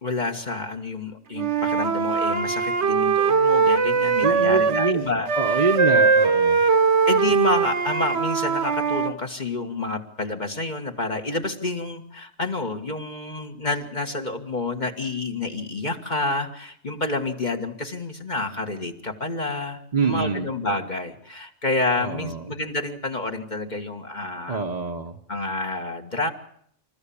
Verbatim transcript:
Wala sa ano yung yung pakiramdam mo, eh, masakit din yung loob mo ganyan, ganyan may nangyari Mm, sa'yo ba? oo yun nga, oo. Eh, di ma ah, ma minsan nakakatulong kasi yung mga palabas na yun na para ilabas din yung ano, yung na nasa loob mo nai naiiyak ka, yun pala may dinadam kasi minsan nakaka-relate ka pala, yung mga Mm. gano'ng bagay. Kaya mins Oo. maganda rin panoorin talaga yung, ah, Oo. mga dra